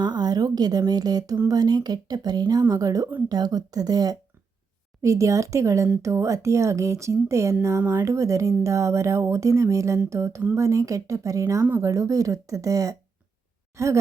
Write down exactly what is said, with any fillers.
ಆರೋಗ್ಯದ ಮೇಲೆ ತುಂಬಾ ಕೆಟ್ಟ ಪರಿಣಾಮಗಳು ಉಂಟಾಗುತ್ತದೆ. ವಿದ್ಯಾರ್ಥಿಗಳಂತೂ ಅತಿಯಾಗಿ ಚಿಂತೆಯನ್ನು ಮಾಡುವುದರಿಂದ ಅವರ ಓದಿನ ಮೇಲಂತೂ ತುಂಬಾ ಕೆಟ್ಟ ಪರಿಣಾಮಗಳು ಬೀರುತ್ತದೆ. ಹಾಗಾಗಿ